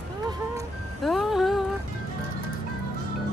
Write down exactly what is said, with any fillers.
(no speech)